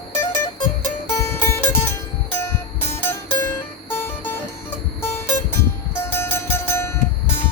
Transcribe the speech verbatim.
(no speech)